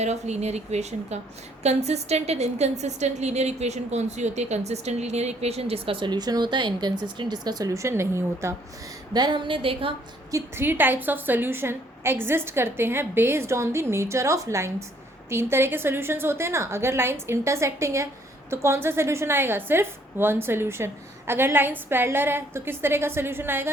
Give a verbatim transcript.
Of linear equation का। Consistent and inconsistent linear equation कौन सी होती है? कंसिस्टेंट लीनियर इक्वेशन जिसका सोल्यूशन होता है, इनकंसिस्टेंट जिसका सोल्यूशन नहीं होता। देन हमने देखा कि three types of solution exist करते हैं based on the nature of lines. तीन तरह के सोल्यूशंस होते हैं ना। अगर लाइंस इंटरसेक्टिंग है तो कौन सा सोल्यूशन आएगा? सिर्फ वन सोल्यूशन। अगर लाइंस पैरेलल है तो किस तरह का सोल्यूशन आएगा?